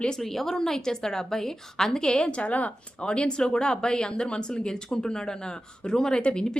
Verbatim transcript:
ప్లేస్లు ఎవరున్నా ఇచ్చేస్తాడు ఆ అబ్బాయి. అందుకే చాలా ఆడియన్స్లో కూడా అబ్బాయి అందరు మనసులను గెలుచుకుంటున్నాడు అన్న రూమర్ అయితే వినిపి